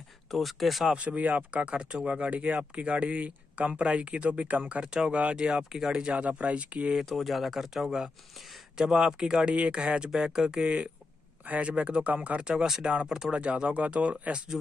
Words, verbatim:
तो उसके हिसाब से भी आपका खर्च होगा गाड़ी के। आपकी गाड़ी कम प्राइस की तो भी कम खर्चा होगा, जो आपकी गाड़ी ज़्यादा प्राइस की है तो ज़्यादा खर्चा होगा। जब आपकी गाड़ी एक हैचबैक के हैचबैक तो कम खर्चा होगा, सेडान पर थोड़ा ज़्यादा होगा, तो एसयूवी